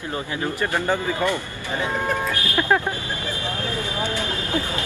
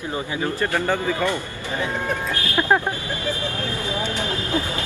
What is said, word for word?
लोग हैं जो नीचे डंडा तो दिखाओ।